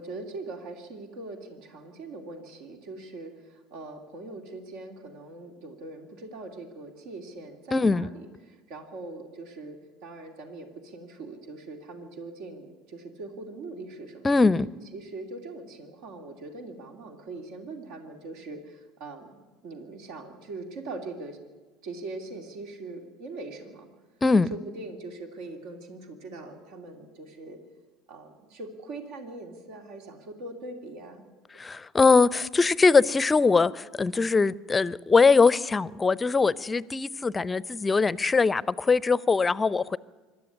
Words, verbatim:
我觉得这个还是一个挺常见的问题，就是呃，朋友之间可能有的人不知道这个界限在哪嗯。里，然后就是当然咱们也不清楚，就是他们究竟就是最后的目的是什么。嗯。其实就这种情况，我觉得你往往可以先问他们，就是呃，你们想就是知道这个这些信息是因为什么？说嗯。不定就是可以更清楚知道他们就是呃，是窥探你隐私啊，还是想说多对比呀？嗯，就是这个其实我呃，就是呃，我也有想过，就是我其实第一次感觉自己有点吃了哑巴亏之后，然后我回